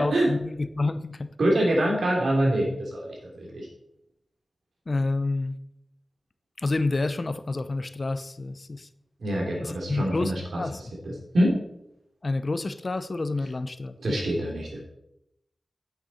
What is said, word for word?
Guter Gedanke, aber ne, das auch nicht tatsächlich. Ähm, also eben, der ist schon auf, also auf einer Straße. Es ist, Ja, genau, es dass ist du eine schon von der große Straße Straße. passiert ist. Hm? Eine große Straße oder so eine Landstraße? Das steht da nicht.